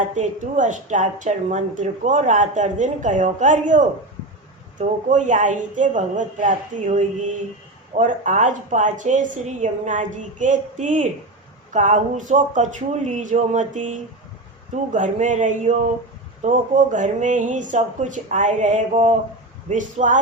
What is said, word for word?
ते तू अष्टाक्षर मंत्र को रातर दिन कहो करियो तो को याही ते भगवत प्राप्ति होगी। और आज पाछे श्री यमुना जी के तीर काहू सो कछू लीजो मती। तू घर में रहियो तो को घर में ही सब कुछ आए रहेगो। विश्वास